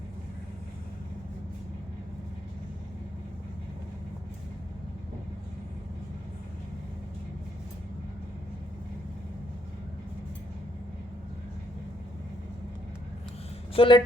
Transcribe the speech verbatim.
So let